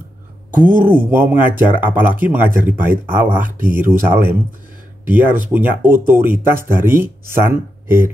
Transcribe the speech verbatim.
Guru mau mengajar, apalagi mengajar di Bait Allah di Yerusalem, dia harus punya otoritas dari Sanhedrin.